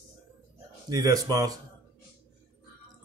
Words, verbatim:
Need that sponsor.